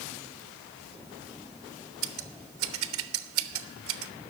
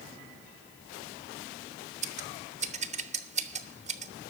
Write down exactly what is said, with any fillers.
(no speech)